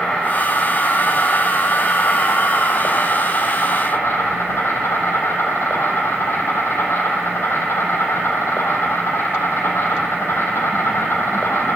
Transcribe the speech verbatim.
(no speech)